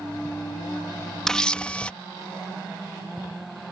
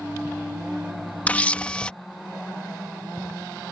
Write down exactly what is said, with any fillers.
(no speech)